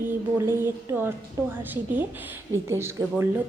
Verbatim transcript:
বলেই একটু অট্ট হাসি দিয়ে রিতেশকে বলল,